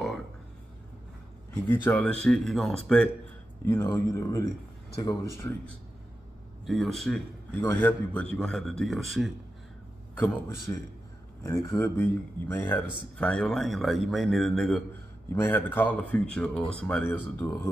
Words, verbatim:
He get y'all that shit, he gonna expect, you know, you to really take over the streets. Do your shit. He gonna help you, but you gonna have to do your shit. Come up with shit. And it could be, you may have to find your lane. Like, you may need a nigga, you may have to call the Future or somebody else to do a hook.